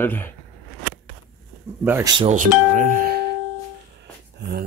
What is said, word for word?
Back still's mounted. And